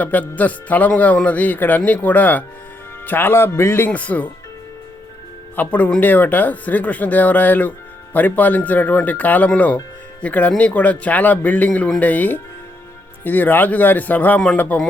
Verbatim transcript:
పెద్ద స్థలముగా ఉన్నది. ఇక్కడ అన్నీ కూడా చాలా బిల్డింగ్స్ అప్పుడు ఉండేవట. శ్రీకృష్ణదేవరాయలు పరిపాలించినటువంటి కాలంలో ఇక్కడ అన్నీ కూడా చాలా బిల్డింగ్లు ఉండేవి. ఇది రాజుగారి సభా మండపము.